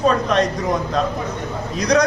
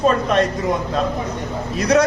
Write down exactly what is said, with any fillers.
ಕೊಳ್ತಾ ಇದ್ರು ಅಂತ. ಇದರ